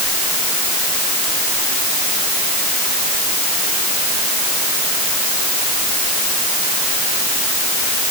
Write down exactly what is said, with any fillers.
(no speech)